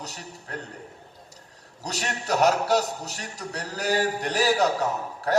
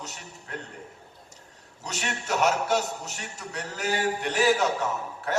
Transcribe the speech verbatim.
घुषित बेल्ले घुषित हरकस घुषित बेल्ले दिलेगा काम।